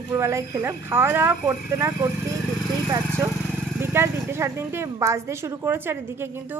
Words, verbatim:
দুপুরবেলায় খেলাম। খাওয়া দাওয়া করতে না করতেই দেখতেই পাচ্ছ বিকাল তিনটে সাড়ে তিনটে বাজতে শুরু করেছে, আর এদিকে কিন্তু